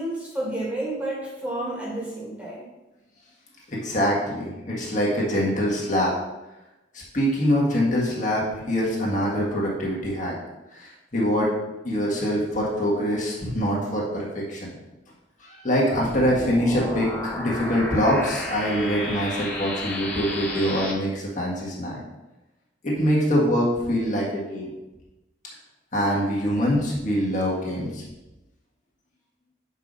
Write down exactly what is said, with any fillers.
It's forgiving but firm at the same time. Exactly. It's like a gentle slap. Speaking of gentle slap, here's another productivity hack. Reward yourself for progress, not for perfection. Like after I finish a big difficult blocks, I let myself watch a YouTube video or makes a fancy snack. It makes the work feel like a game. And we humans, we love games.